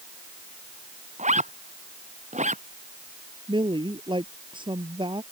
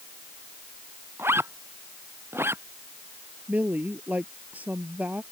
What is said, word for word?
Millie, like some vast